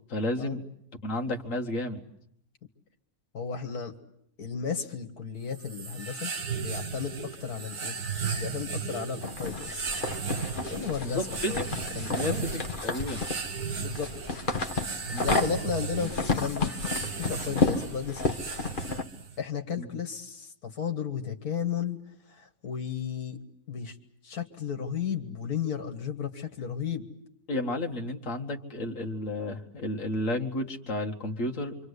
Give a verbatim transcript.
فلازم تكون عندك ماس جامد. هو احنا الماس في الكليات اللي بالهندسة بيعتمد أكتر على الإيه؟ بيعتمد أكتر على الأبلايد. هو بالظبط الرسم فيزيكس، هي كان فيزيكس تقريبا. بالظبط. لكن احنا عندنا مفيش الكلام ده، مفيش أبلايد ماس. احنا كالكولس تفاضل وتكامل وبشكل رهيب، ولينير الجبرا بشكل رهيب. يا معلم، لان انت عندك اللانجوج بتاع الكمبيوتر